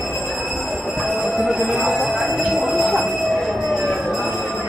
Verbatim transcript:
(no speech)